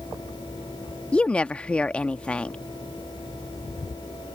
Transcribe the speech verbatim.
You never hear anything.